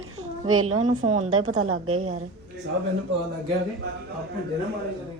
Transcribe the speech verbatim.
ਵੇਲੋ ਨੂੰ ਫੋਨ ਦਾ ਹੀ ਪਤਾ ਲੱਗ ਗਿਆ ਯਾਰ। ਸਭ ਇਹਨੂੰ ਪਤਾ ਲੱਗ ਗਿਆ ਕਿ ਆਪਾਂ ਜਿਹੜਾ ਮਾਰੇ ਕਰੇ